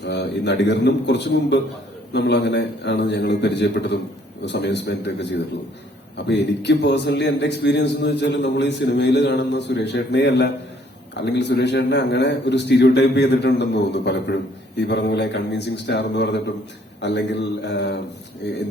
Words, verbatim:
ഈ നടികറിനും കുറച്ചു മുമ്പ് നമ്മൾ അങ്ങനെ ആണ് ഞങ്ങൾ പരിചയപ്പെട്ടതും സമയം സ്പെൻഡ് ഒക്കെ ചെയ്തിട്ടുള്ളത്. അപ്പൊ എനിക്ക് പേഴ്സണലി എന്റെ എക്സ്പീരിയൻസ് എന്ന് വെച്ചാൽ നമ്മൾ ഈ സിനിമയിൽ കാണുന്ന സുരേഷ് ഏട്ടനെ അല്ല, അല്ലെങ്കിൽ സുരേഷ് ഏട്ടനെ അങ്ങനെ ഒരു സ്റ്റീരിയോ ടൈപ്പ് ചെയ്തിട്ടുണ്ടെന്ന് തോന്നുന്നു പലപ്പോഴും. ഈ പറഞ്ഞ പോലെ കൺവിൻസിങ് സ്റ്റാർ എന്ന് പറഞ്ഞിട്ടും അല്ലെങ്കിൽ